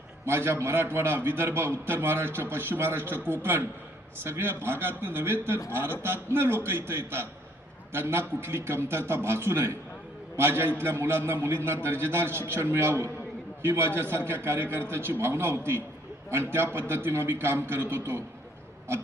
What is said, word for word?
माझ्या मराठवाडा, विदर्भ, उत्तर महाराष्ट्र, पश्चिम महाराष्ट्र, कोकण सगळ्या भागातनं नव्हे तर भारतातनं लोक इथं येतात. त्यांना कुठली कमतरता भासू नये. माझ्या इथल्या मुलांना मुलींना दर्जेदार शिक्षण मिळावं ही माझ्यासारख्या कार्यकर्त्याची भावना होती आणि त्या पद्धतीने आम्ही काम करत होतो.